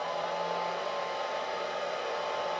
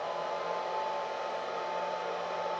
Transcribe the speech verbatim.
(no speech)